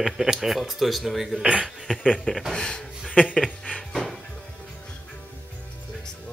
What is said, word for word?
Факс точно выиграет.